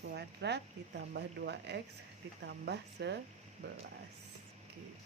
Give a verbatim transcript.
kuadrat ditambah dua X ditambah sebelas. Gitu.